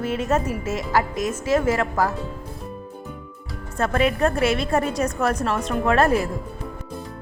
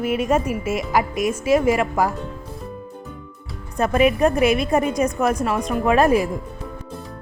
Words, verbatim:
వేడిగా తింటే ఆ టేస్టే వేరప్ప. సపరేట్గా గ్రేవీ కర్రీ చేసుకోవాల్సిన అవసరం కూడా లేదు.